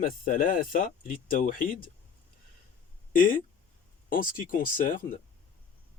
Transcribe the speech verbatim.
الثلاثة للتوحيد. Et en ce qui concerne